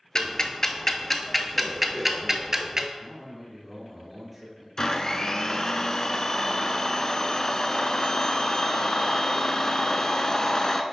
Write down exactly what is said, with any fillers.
Okay, good. I'm gonna now I'm going to go on a long trip in time.